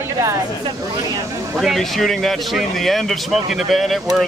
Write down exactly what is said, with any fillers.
You guys. We're going to be shooting that scene, the end of Smokey and the Bandit, where